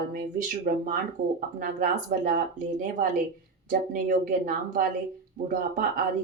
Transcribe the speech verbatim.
में विश्व ब्रह्मांड को अपना ग्रास बना लेने वाले, जपने योग्य नाम वाले, बुढ़ापा आदि